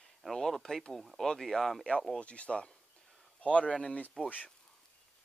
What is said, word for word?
And a lot of people, a lot of the um, outlaws used to hide around in this bush.